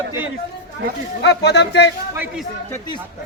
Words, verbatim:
पदम से पैंतीस छत्तीस